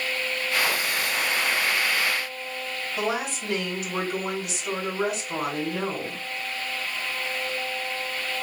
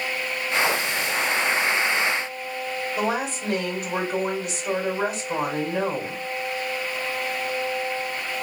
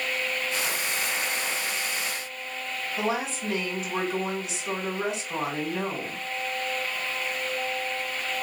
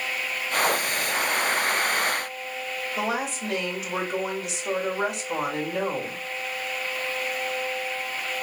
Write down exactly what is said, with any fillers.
The last named were going to start a restaurant in Nome.